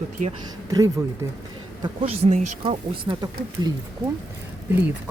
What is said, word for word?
Тут є три види. Також знижка ось на таку плівку. Плівка.